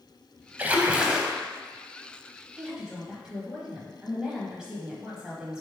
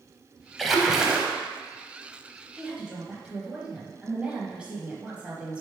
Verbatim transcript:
He had to draw back to avoid him, and the man, perceiving at once how things